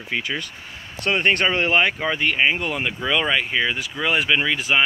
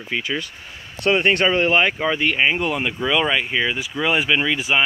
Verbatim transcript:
features. Some of the things I really like are the angle on the grill right here. This grill has been redesigned